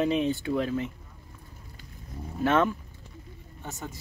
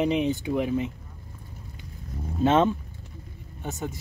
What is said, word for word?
इस टूर में। नाम असद